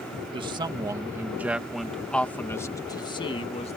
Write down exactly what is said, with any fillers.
The someone whom Jack went oftenest to see was